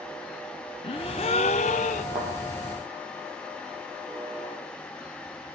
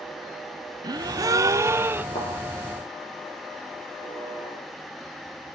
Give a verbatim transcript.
(no speech)